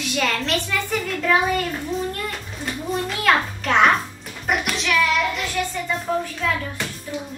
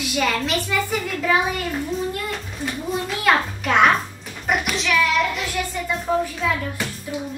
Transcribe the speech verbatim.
že my jsme si vybrali vůni, vůni jabka, protože, protože se to používá do strůdlí.